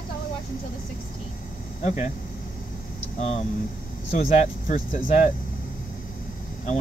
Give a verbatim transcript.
Dollar Wash until the sixteenth. Okay. Um. So is that first? Is that?